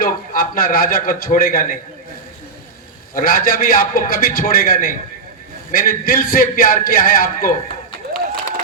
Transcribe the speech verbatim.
लोग अपना राजा को छोड़ेगा नहीं, राजा भी आपको कभी छोड़ेगा नहीं। मैंने दिल से प्यार किया है आपको।